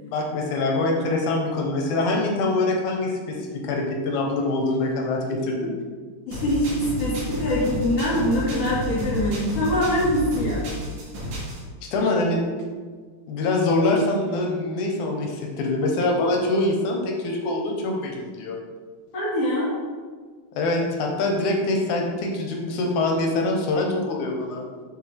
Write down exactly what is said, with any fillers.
Bak mesela bu enteresan bir konu. Mesela hangi tam olarak hangi spesifik hareketten ablam olduğuna kanaat getirdin? İşte hiçbir spesifik hareketinden buna kanaat getiremedim. Tamamen hissiyat. İşte ama hani biraz zorlarsan da neyse onu hissettirdi. Mesela bana çoğu insan tek çocuk olduğu çok belli diyor. Hadi ya. Evet, hatta direkt tek, sen tek çocuk musun falan diye sana soran çok oluyor bana.